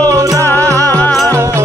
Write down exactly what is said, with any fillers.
(no speech)